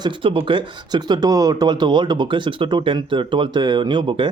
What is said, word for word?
Sixth book, sixth to twelfth old book, sixth to tenth twelfth new book.